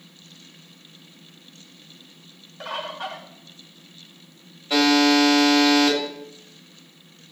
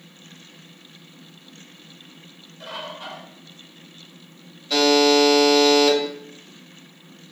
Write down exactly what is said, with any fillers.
(no speech)